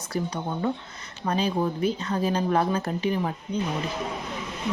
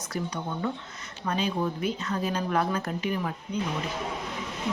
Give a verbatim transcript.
Ice cream ತೊಗೊಂಡು ಮನೆಗೆ ಹೋದ್ವಿ. ಹಾಗೆ ನಾನು ವ್ಲಾಗ್ನ ಕಂಟಿನ್ಯೂ ಮಾಡ್ತೀನಿ ನೋಡಿ.